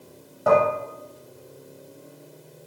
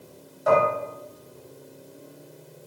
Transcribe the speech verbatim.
(no speech)